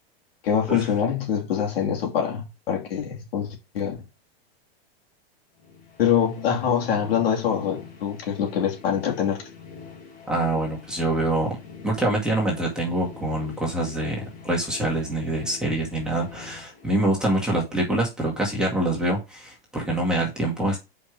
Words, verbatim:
que va a Pues, funcionar, entonces pues hacen eso para, para que funcione. Pero, ajá, o sea, hablando de eso, ¿tú qué es lo que ves para entretenerte? ah, bueno, pues yo veo, últimamente ya no me entretengo con cosas de redes sociales, ni de series, ni nada. A mí me gustan mucho las películas, pero casi ya no las veo porque no me da el tiempo.